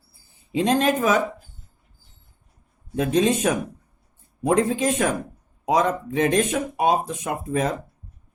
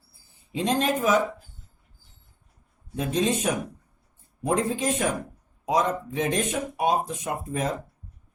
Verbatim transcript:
In a network, the deletion, modification, or upgradation of the software